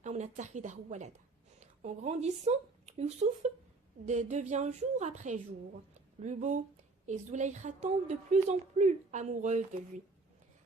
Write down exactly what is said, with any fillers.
أو نتخذه ولدا. En grandissant, Youssouf devient jour après jour plus beau et Zulaykha tombe de plus en plus amoureuse de lui.